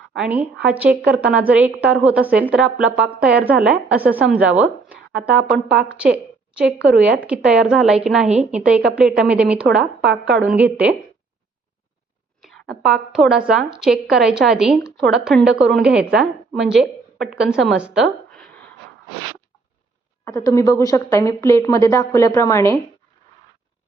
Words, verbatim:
आणि हा चेक करताना जर एक तार होत असेल तर आपला पाक तयार झालाय असं समजावं. आता आपण पाक चे चेक करूयात की तयार झालाय की नाही. इथं एका प्लेटामध्ये मी थोडा पाक काढून घेते. पाक थोडासा चेक करायच्या आधी थोडा थंड करून घ्यायचा म्हणजे पटकन समजतं. आता तुम्ही बघू शकता मी प्लेटमध्ये दाखवल्याप्रमाणे